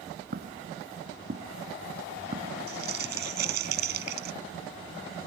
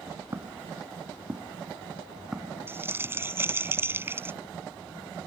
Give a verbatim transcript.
(no speech)